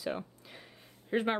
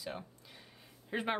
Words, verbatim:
So here's my